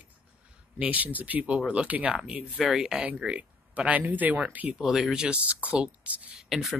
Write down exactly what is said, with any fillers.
nations of people were looking at me very angry. But I knew they weren't people, they were just cloaked information.